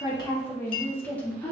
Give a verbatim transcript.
Red Catherine, who is getting up.